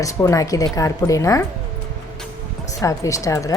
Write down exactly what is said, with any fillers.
Spoon ಹಾಕಿದೆ ಖಾರ ಪುಡಿನ ಸಾಕು. ಇಷ್ಟ ಆದರೆ